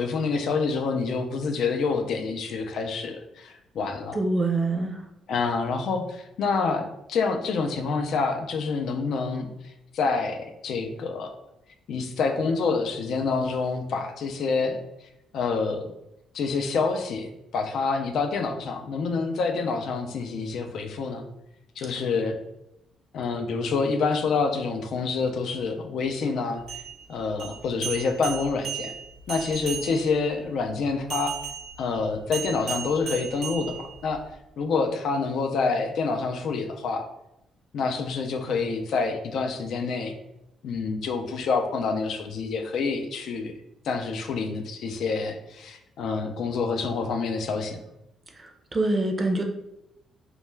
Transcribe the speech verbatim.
回复那个消息之后，你就不自觉的又点进去开始玩了。对。嗯，然后那这样这种情况下，就是能不能在这个你在工作的时间当中，把这些呃这些消息把它移到电脑上，能不能在电脑上进行一些回复呢？就是嗯，比如说一般收到这种通知都是微信呐、呃或者说一些办公软件，那其实这些软件它呃在电脑上都是可以登录的嘛。那如果它能够在电脑上处理的话，那是不是就可以在一段时间内，嗯，就不需要碰到那个手机，也可以去暂时处理这些，嗯、工作和生活方面的消息呢？对，感觉